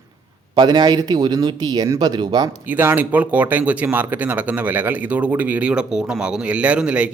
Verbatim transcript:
പതിനായിരത്തി ഒരുന്നൂറ്റി എൺപത് രൂപ. ഇതാണ് ഇപ്പോൾ കോട്ടയം കൊച്ചി മാർക്കറ്റിൽ നടക്കുന്ന വിലകൾ. ഇതോടുകൂടി വീഡിയോയുടെ പൂർണ്ണമാകുന്നു. എല്ലാവരും ലൈക്ക്